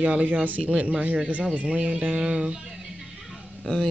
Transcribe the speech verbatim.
Y'all, as y'all see lint in my hair because I was laying down. Uh,